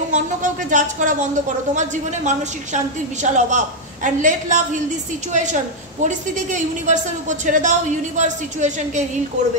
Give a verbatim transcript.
অন্য কাউকে জাজ করা বন্ধ করো। তোমার জীবনে মানসিক শান্তির বিশাল অভাব। And let love hill this situation. পরিস্থিতিকে ইউনিভার্সের উপর ছেড়ে দাও, ইউনিভার্স সিচুয়েশনকে হিল করবে।